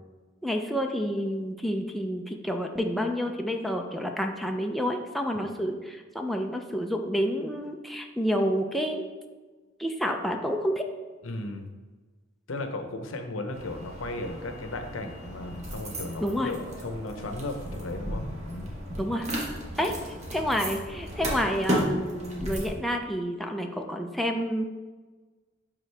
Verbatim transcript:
Ngày xưa thì thì thì thì, kiểu là, đỉnh bao nhiêu thì bây giờ, kiểu là, càng tràn bấy nhiêu ấy. Xong rồi nó sử xong rồi nó sử dụng đến nhiều cái kỹ xảo quá tôi cũng không thích. Ừm. Tức là cậu cũng sẽ muốn là, kiểu, nó quay ở các cái đại cảnh mà xong rồi, kiểu, nó, Đúng rồi. kiểu, trông nó choáng ngợp kiểu đấy, đúng không? Đúng rồi. Ấy, thế ngoài thế ngoài, ờ, Người Nhận Ra thì dạo này cậu còn xem